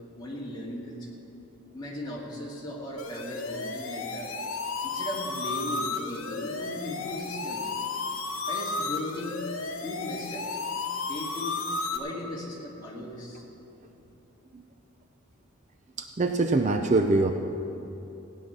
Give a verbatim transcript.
only learning culture. Imagine offices or families functioning like that. Instead of blaming people, we improve systems. Parents don't think who messed up. They think why did the system allow this? That's such a mature way of